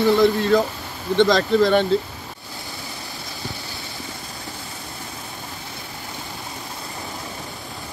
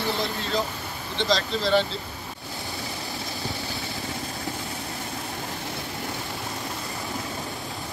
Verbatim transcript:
ഒരു വീഡിയോ ഇതിൻ്റെ ബാക്കിൽ വരാണ്ട്.